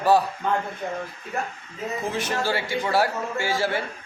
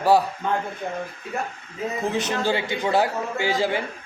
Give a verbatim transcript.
বাহ, খুবই সুন্দর একটি প্রোডাক্ট পেয়ে যাবেন।